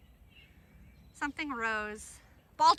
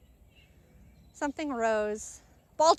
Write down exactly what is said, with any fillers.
Something rose. Baltimore.